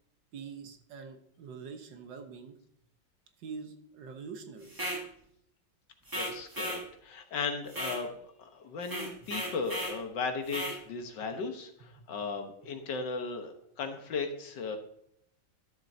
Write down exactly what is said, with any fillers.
peace, and relation well being feels revolutionary. Yes, correct. And uh, when people uh, validate these values, um, internal conflicts uh,